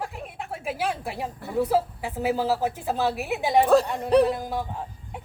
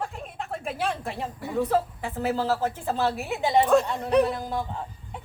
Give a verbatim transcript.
Pakikita ko ganyan, ganyan, lusok. Tapos may mga kotse sa mga gilid, dala oh. ano naman ang mga...